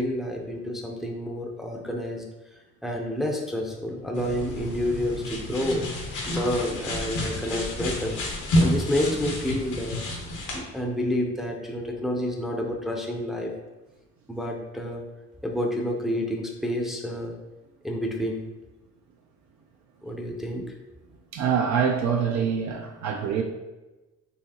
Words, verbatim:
life into something more organized and less stressful, allowing individuals to grow, learn, and connect better. And this makes me feel that and believe that you know technology is not about rushing life, but uh, about you know creating space uh, in between. What do you think? Uh, I totally uh, agree.